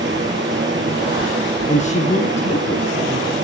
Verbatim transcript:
Und Dschibuti.